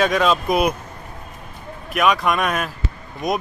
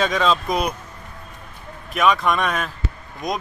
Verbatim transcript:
अगर आपको क्या खाना है वो